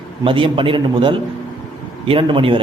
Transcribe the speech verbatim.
மதியம் பன்னிரெண்டு முதல் இரண்டு மணி வரை.